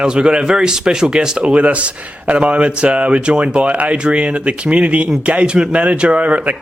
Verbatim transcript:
We've got a very special guest with us at the moment. Uh, we're joined by Adrian, the Community Engagement Manager over at the